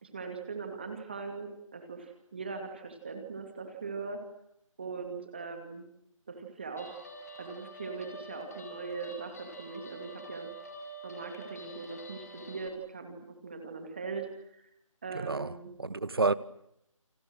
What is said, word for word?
Ich meine, ich bin am Anfang, also es jeder hat Verständnis dafür und, ähm, das ist ja auch also das ist theoretisch ja auch 'ne neue Sache für mich. Also, ich habe ja mal Marketing und so was nie studiert, ich kam aus 'nem ganz anderen Feld. Genau. Ähm Und und vor allem